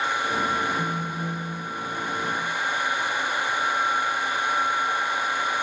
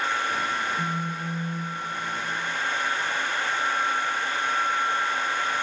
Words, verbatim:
(no speech)